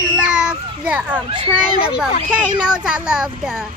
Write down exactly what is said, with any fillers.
I love the um, train, the volcanoes. I love the